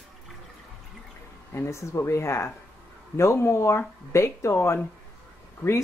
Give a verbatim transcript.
And this is what we have. No more baked on grease